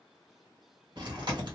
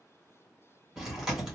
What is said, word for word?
(no speech)